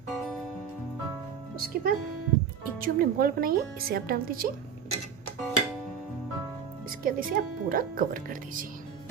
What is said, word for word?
उसके बाद एक जो हमने बॉल बनाई है इसे आप डाल दीजिए, इसके बाद इसे आप पूरा कवर कर दीजिए।